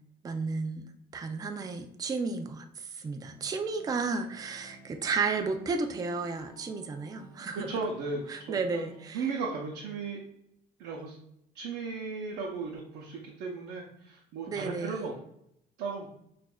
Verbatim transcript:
맞는 다른 하나의 취미인 것 같습니다. 취미가 그 잘 못해도 되어야 취미잖아요. 그쵸. 네. 그쵸. 그러니까 네네. 흥미가 가면 취미라고 스 취미라고 이렇게 볼 수 있기 때문에 뭐 잘할 필요는 네네. 없다고